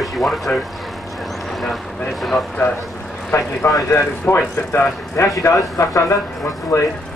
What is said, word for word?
If you wanted to, and uh, managed to not uh, take any advantage at this point, but uh, now she does, ducks under, wants to lead.